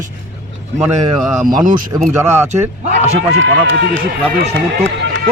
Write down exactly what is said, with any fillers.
মানে মানুষ এবং যারা আছে আশেপাশে পাড়া প্রতিবেশী ক্লাবের সমর্থক